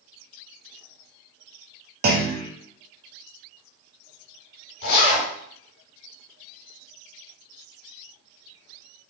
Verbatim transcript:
(no speech)